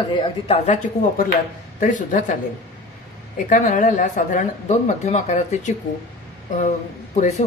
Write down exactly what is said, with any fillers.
अगदी ताजा चिकू वापरला तरी सुद्धा चालेल. एका नारळाला साधारण दोन मध्यम आकाराचे चिकू पुरेसे